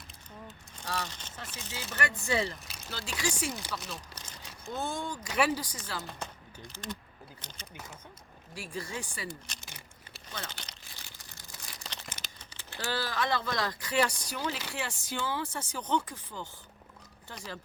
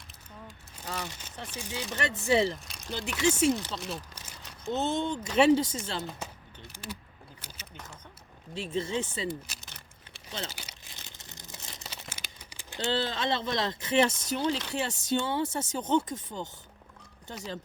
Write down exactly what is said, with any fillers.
Ah, ça c'est des bretzels. Non, des grissines, pardon. Aux graines de sésame. Des graissins? Des graissins? Des graissines. Voilà. Euh, alors voilà, création, les créations, ça c'est Roquefort. Attends, j'ai un